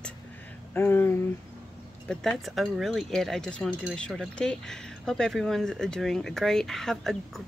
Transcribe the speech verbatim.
Um, but that's uh, really it. I just want to do a short update. Hope everyone's doing great. Have a